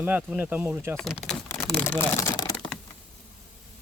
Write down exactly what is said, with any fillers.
Мед вони там можуть часом і збиратися.